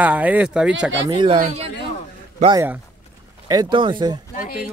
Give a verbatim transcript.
Ah, esta bicha Camila. Vaya, entonces...